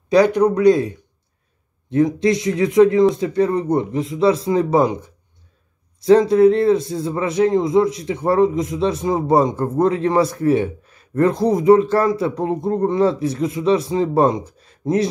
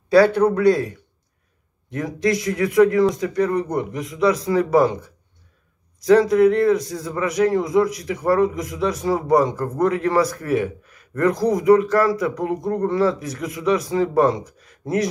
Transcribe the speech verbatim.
пять рублей. тысяча девятьсот девяносто первый год. Государственный банк. В центре реверса изображение узорчатых ворот Государственного банка в городе Москве. Вверху вдоль канта полукругом надпись «Государственный банк». В нижней